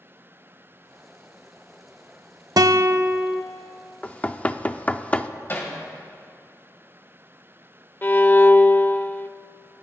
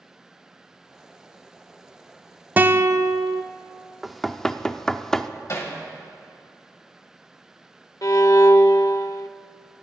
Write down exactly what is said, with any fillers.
(no speech)